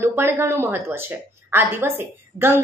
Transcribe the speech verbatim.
નું પણ ઘણું મહત્વ છે। આ દિવસે ગંગા